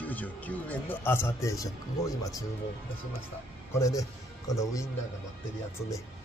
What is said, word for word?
きゅうじゅうきゅうえんの朝定食を今注文いたしました。これね、このウインナーが乗ってるやつね。